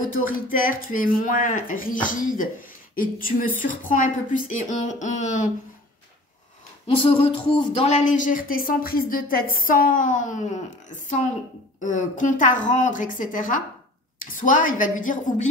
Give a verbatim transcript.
autoritaire, tu es moins rigide et tu me surprends un peu plus et on, on, on se retrouve dans la légèreté, sans prise de tête, sans, sans euh, compte à rendre, et cetera. Soit il va lui dire oublie.